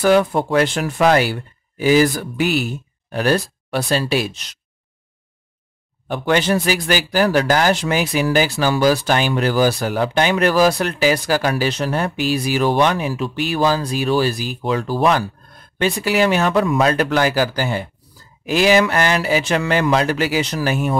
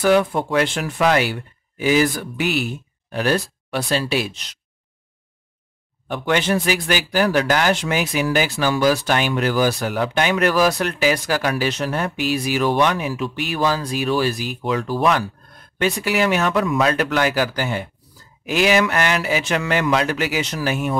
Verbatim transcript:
answer for question five is B, that is percentage. अब question six देखते हैं. The dash makes index numbers time reversal. अब time reversal test का condition है P zero one into P one zero is equal to one. Basically हम यहाँ पर multiply करते हैं. A M and H M में मल्टीप्लीकेशन नहीं हो